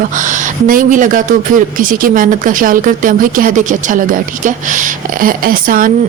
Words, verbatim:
नहीं भी लगा तो फिर किसी की मेहनत का ख्याल करते हैं भाई, कह दे कि अच्छा लगा, ठीक है। एहसान